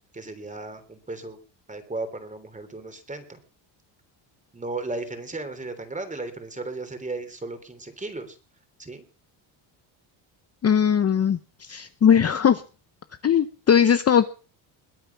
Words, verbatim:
que sería un peso adecuado para una mujer de unos setenta. No, la diferencia ya no sería tan grande, la diferencia ahora ya sería de solo quince kilos, ¿sí? Mm, bueno, tú dices como